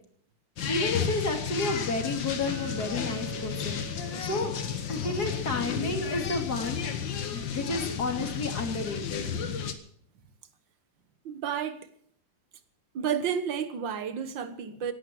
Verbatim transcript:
Even if he's actually a very good and a very nice person. So I feel like timing is the one which is honestly underrated. But but then like why do some people